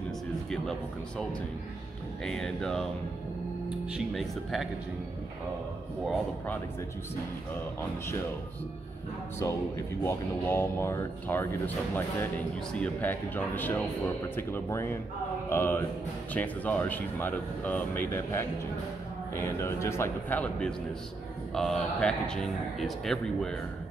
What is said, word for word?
This is Get Level Consulting, and um, she makes the packaging uh, for all the products that you see uh, on the shelves. So if you walk into Walmart, Target, or something like that, and you see a package on the shelf for a particular brand, uh, chances are she might have uh, made that packaging. And uh, just like the pallet business, uh, packaging is everywhere